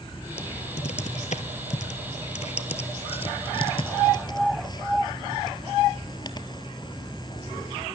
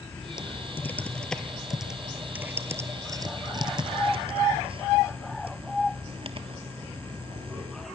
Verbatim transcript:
(no speech)